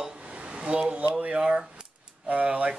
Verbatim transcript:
low, low they are. Uh, like